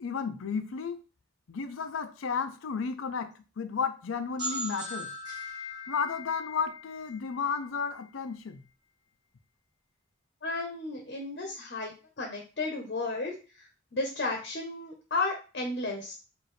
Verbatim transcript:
even briefly, gives us a chance to reconnect with what genuinely matters rather than what uh, demands our attention. And in this hyper connected world, distractions are endless.